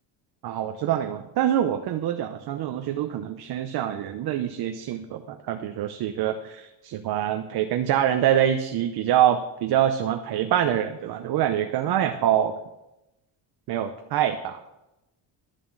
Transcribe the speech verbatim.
啊，我知道那个，但是我更多讲的像这种东西都可能偏向人的一些性格吧。他比如说是一个喜欢陪跟家人待在一起，比较比较喜欢陪伴的人，对吧？我感觉跟爱好没有太大。